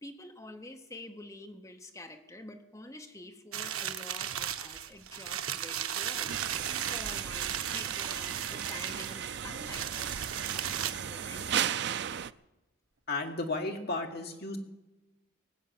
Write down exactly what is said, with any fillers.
People always say bullying builds character, but honestly, for a lot of us, it just builds walls. Small ones, big ones, depending on the context. And the wild part is you